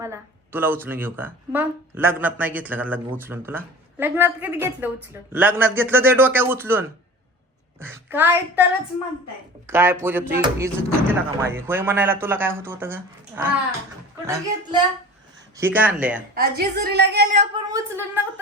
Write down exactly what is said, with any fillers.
मला तुला उचलून घेऊ का? मग लग्नात नाही घेतलं का लग्न उचलून? तुला लग्नात कधी घेतलं उचलून? लग्नात घेतलं ते डोक्या उचलून. काय तरच म्हणताय काय पूजा तू इज्जत करते ना का माझी? होय म्हणायला तुला काय होत होतं का? कुठं घेतलं? ही काय आणलंय? जेजुरीला गेले आपण उचलून नव्हतं.